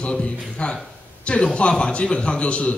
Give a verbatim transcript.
和平，你看这种画法基本上就是